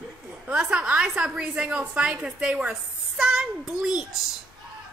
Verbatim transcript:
The last time I saw Breeze Angle fight, because they were sun bleach.